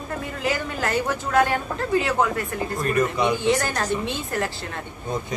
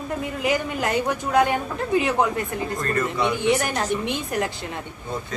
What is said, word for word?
అంటే మీరు లేదు మీరు లైవ్ చూడాలి అనుకుంటే వీడియో కాల్ ఫెసిలిటీస్ ఏదైనా అది మీ సెలక్షన్ అది.